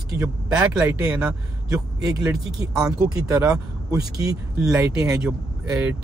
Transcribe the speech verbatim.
की जो बैक लाइटें हैं ना, जो एक लड़की की आंखों की तरह उसकी लाइटें हैं जो